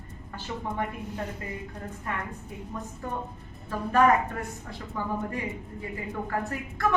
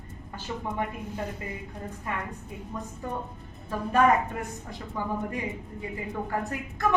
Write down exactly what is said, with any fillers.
अशोक मामा टीमतर्फे खरंच थँक्स. एक मस्त दमदार ॲक्ट्रेस अशोक मामामध्ये, म्हणजे ते टोकांचं इतकं